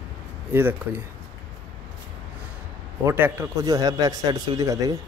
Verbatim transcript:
ये देखो जी, वो ट्रैक्टर को जो है बैक साइड से भी दिखा देंगे।